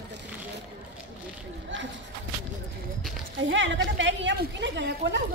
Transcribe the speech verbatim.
અહીંયા એ લોકોને બેગ અહીંયા મૂકીને ગયા કોને